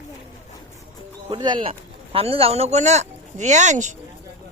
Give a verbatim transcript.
कुठे चालला? थांब ना, जाऊ नको ना जियांश.